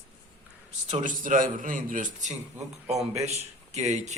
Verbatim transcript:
Storage Driver'ını indiriyoruz. ThinkBook on beş G iki